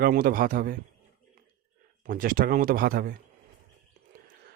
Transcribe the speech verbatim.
টাকার মতো ভাত হবে, পঞ্চাশ টাকার মতো ভাত হবে।